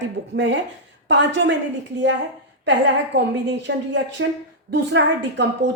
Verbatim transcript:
Book में है। पांचों मैंने लिख लिया है। पहला है कॉम्बिनेशन रिएक्शन, दूसरा है डिकम्पोज